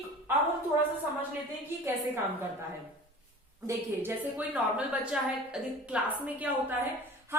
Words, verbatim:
अब हम थोड़ा सा समझ लेते हैं कि कैसे काम करता है। देखिए, जैसे कोई नॉर्मल बच्चा है, क्लास में क्या होता है,